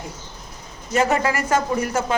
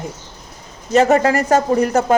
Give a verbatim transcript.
या घटनेचा पुढील तपास